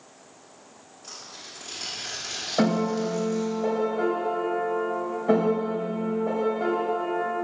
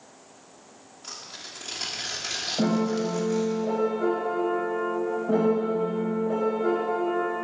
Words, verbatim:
(no speech)